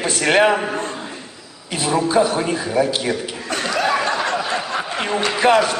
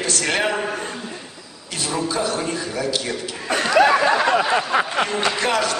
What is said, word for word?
поселян, и в руках у них ракетки. И у каждого